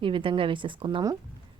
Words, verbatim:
ఈ విధంగా వేసేసుకుందాము.